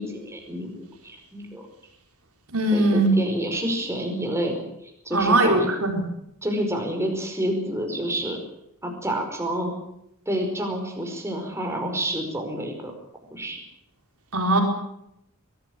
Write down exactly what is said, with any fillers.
一点一嗯，这部电影也是悬疑类的，就是啊，有讲一可能。就是讲一个妻子，就是啊假装被丈夫陷害，然后失踪的一个故事。啊，